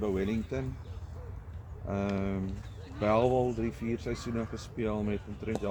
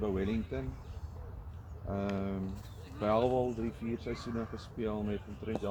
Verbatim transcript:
Wellington. Ehm um, Bellville drie vier seisoene gespeel met omtrent